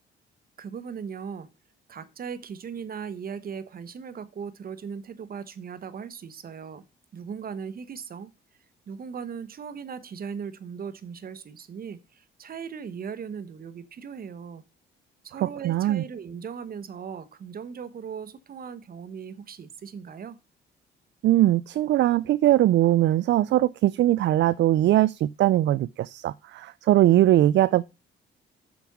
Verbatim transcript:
그 부분은요, 각자의 기준이나 이야기에 관심을 갖고 들어주는 태도가 중요하다고 할 수 있어요. 누군가는 희귀성, 누군가는 추억이나 디자인을 좀 더 중시할 수 있으니 차이를 이해하려는 노력이 필요해요. 서로의 그렇구나. 차이를 인정하면서 긍정적으로 소통한 경험이 혹시 있으신가요? 음, 친구랑 피규어를 모으면서 서로 기준이 달라도 이해할 수 있다는 걸 느꼈어. 서로 이유를 얘기하다